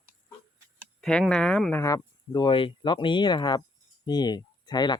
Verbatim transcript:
แท้งน้ำนะครับโดยล็อกนี้นะครับนี่ใช้หลัก